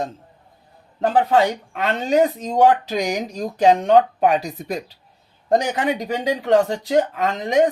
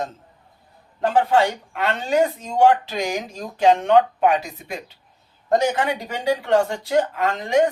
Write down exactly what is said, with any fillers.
Number five, unless you R trend you can not participate. তাহলে এখানে dependent clause হচ্ছে unless